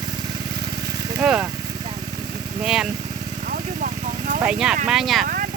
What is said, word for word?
เออแมนไปหยาดมาหยาด